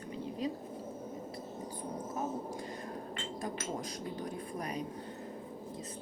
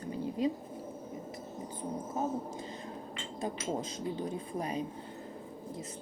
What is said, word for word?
Мені він від, від Суму каву. Також від Oriflame